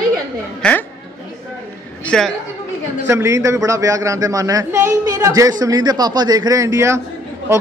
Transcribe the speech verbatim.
हैं समलीन का भी बड़ा ब्याह कराने मन है। जे समलीन के पापा देख रहे हैं इंडिया